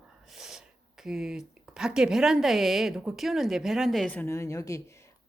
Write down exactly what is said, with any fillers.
그 밖에 베란다에 놓고 키우는데 베란다에서는 여기